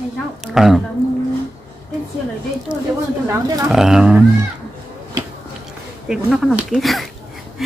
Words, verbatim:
À. À. Thì cũng nó có nồng kia.